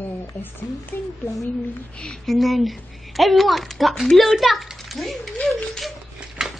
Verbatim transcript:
Oh, is something blowing me? And then everyone got blown up.